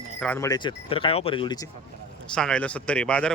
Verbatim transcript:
रानमड्याचे तर काय ऑफर आहे जोडीची? सांगायला सत्तर आहे. बाजार